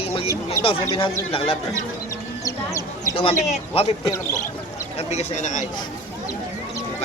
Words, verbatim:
Ito, seven hundred lang, lapper. Ito, one fifty lang po. Ang bigas na kinakain.